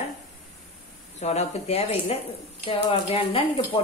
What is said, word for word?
சோடாப்பு தேவையில்லை, வேண்டாம் நீங்க போட்டு